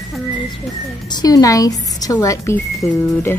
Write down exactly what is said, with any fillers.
A lace right there. Too nice to let be food.